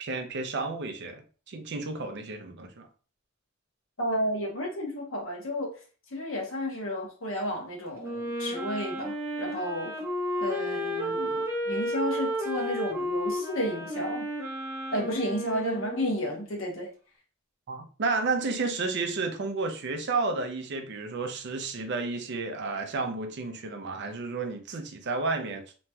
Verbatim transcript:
偏偏商务一些，进进出口那些什么东西吗？呃，也不是进出口吧，就其实也算是互联网那种职位吧。然后，嗯，营销是做那种游戏的营销，呃，不是营销，叫什么运营？对对对。那那这些实习是通过学校的一些，比如说实习的一些啊、呃项目进去的吗？还是说你自己在外面